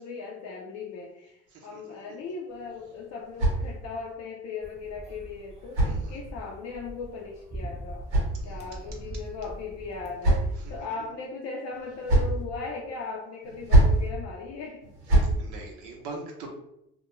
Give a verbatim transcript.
तो यार फैमिली में हम अ, नहीं व- सब लोग इकट्ठा होते हैं प्रेयर वगैरह के लिए, तो सबके सामने हमको पनिश किया था यार, वो दिन मेरे को अभी भी याद है। तो आपने कुछ ऐसा मतलब हुआ है क्या, आपने कभी बम वगैरह मारी है? नहीं नहीं, बंक तो